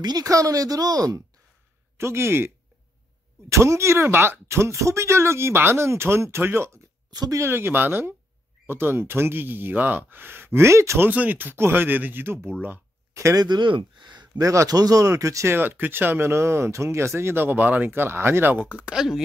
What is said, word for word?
미니카 하는 애들은 저기 전기를 마, 전 소비 전력이 많은 전 전력 소비 전력이 많은 어떤 전기기기가 왜 전선이 두꺼워야 되는지도 몰라. 걔네들은 내가 전선을 교체 교체하면은 전기가 세진다고 말하니까 아니라고 끝까지